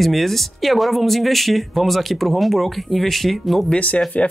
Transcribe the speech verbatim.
meses. E agora vamos investir. Vamos aqui para o Home Broker, investir no B C F F